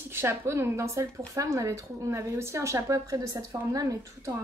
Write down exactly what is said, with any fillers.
chapeau. Donc dans celle pour femmes, on avait, trouvé, on avait aussi un chapeau après de cette forme là, mais tout en